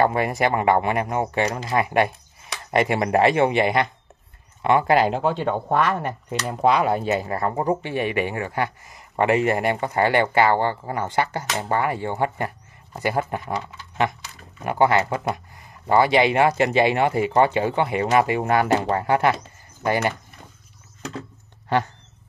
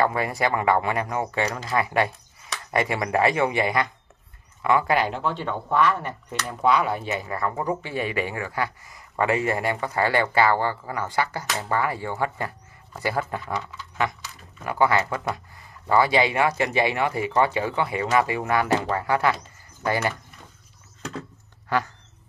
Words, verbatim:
trong đây nó sẽ bằng đồng anh em, nó ok lắm ha. Đây đây thì mình để vô như vậy ha. Đó, cái này nó có chế độ khóa anh em, khi anh em khóa lại như vậy là không có rút cái dây điện được ha. Và đi thì anh em có thể leo cao qua cái nào sắt á, em bá này vô hết nha, nó sẽ hết nè, đó ha, nó có hài hết nè. Đó, dây nó trên dây nó thì có chữ có hiệu Nationwide đàng hoàng hết ha. Đây nè ha.